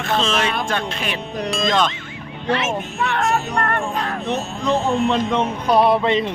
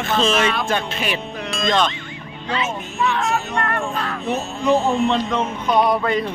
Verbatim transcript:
เคยจะเข็ดหยอกลูกอมมันลงคอไปถึง